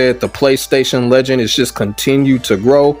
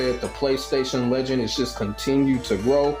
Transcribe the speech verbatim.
The PlayStation legend has just continued to grow.